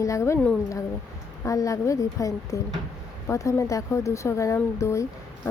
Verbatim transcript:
লাগবে, নুন লাগবে, আর লাগবে রিফাইন তেল। প্রথমে দেখো দুশো গ্রাম দই